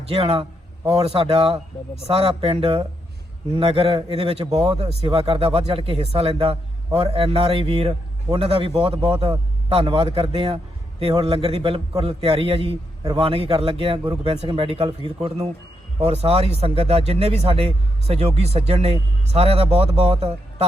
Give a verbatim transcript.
ਜਿਆਣਾ ਔਰ ਸਾਡਾ ਸਾਰਾ ਪਿੰਡ ਨਗਰ ਇਹਦੇ ਵਿੱਚ ਬਹੁਤ ਸੇਵਾ ਕਰਦਾ, ਵੱਧ ਚੜ੍ਹ ਕੇ ਹਿੱਸਾ ਲੈਂਦਾ। ਔਰ ਐਨ ਆਰ ਆਈ ਵੀਰ ਉਹਨਾਂ ਦਾ ਵੀ ਬਹੁਤ ਬਹੁਤ ਧੰਨਵਾਦ ਕਰਦੇ ਹਾਂ। ਤੇ ਹੁਣ ਲੰਗਰ ਦੀ ਬਿਲਕੁਲ ਤਿਆਰੀ ਹੈ ਜੀ, ਰਵਾਨਗੀ ਕਰਨ ਲੱਗੇ ਆ ਗੁਰੂ ਗੋਬਿੰਦ ਸਿੰਘ ਮੈਡੀਕਲ ਫਰੀਦਕੋਟ ਨੂੰ। ਔਰ ਸਾਰੀ ਸੰਗਤ ਦਾ, ਜਿੰਨੇ ਵੀ ਸਾਡੇ ਸਹਿਯੋਗੀ ਸੱਜਣ ਨੇ, ਸਾਰਿਆਂ ਦਾ ਬਹੁਤ ਬਹੁਤ